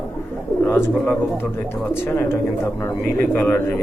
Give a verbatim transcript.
রাজগোল্লা কবুতর দেখতে পাচ্ছেন, এটা কিন্তু আপনার মিলি কালারের